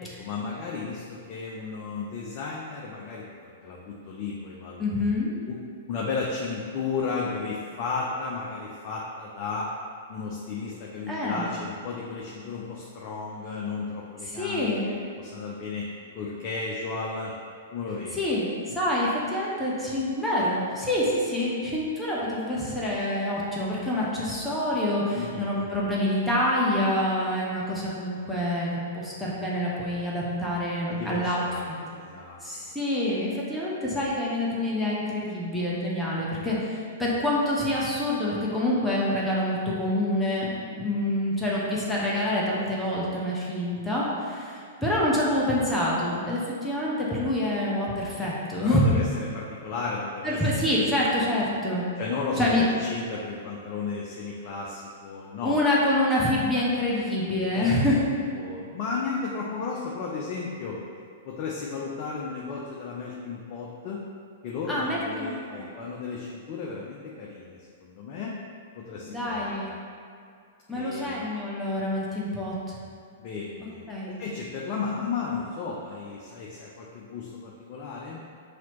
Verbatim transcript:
Ecco, ma magari visto che è un designer, magari te la butto lì, poi valuto, Mh-mh. u una bella cintura griffata, magari fatta da uno stilista che a lui Eh. piace, un po' di quelle cinture un po' strong, non troppo eleganti, che Sì. possa andar bene col casual, come lo vedi? Sì, sai effettivamente ci vero, sì, sì, sì, cintura potrebbe essere ottimo perché è un accessorio, non Mh-mh. ho problemi di taglia, è una cosa comunque che può star bene, la puoi adattare Infatti all'outfit. versatile, esatto. sì, effettivamente sai che mi hai dato un'idea incredibile, geniale, perché per quanto sia assurdo, perché comunque è un regalo molto comune, mhmm, cioè l'ho vista regalare tante volte una cinta, però non ci avevo pensato ed effettivamente per lui è oh perfetto. Però deve essere particolare, non deve Per f essere sì, certo, certo. cioè non lo cioè solito mi cinta per il pantalone semiclassico, no. Una con una fibbia incredibile. Tipo ma neanche troppo grosso, però ad esempio potresti valutare un negozio della Melting Pot, che loro Ah, fanno Melting delle eh, fanno delle cinture veramente carine, secondo me potresti Dai, provarlo. me lo segno E allora Melting Pot. Bene, Okay. invece per la mamma non so, hai sai se ha qualche gusto particolare?